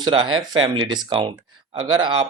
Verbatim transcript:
दूसरा है family discount. अगर आप